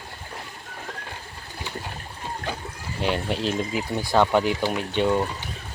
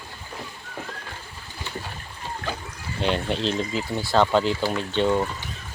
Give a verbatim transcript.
Ayan, may ilog dito, may sapa dito medyo